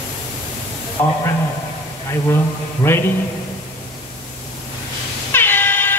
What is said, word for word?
All right, I will ready.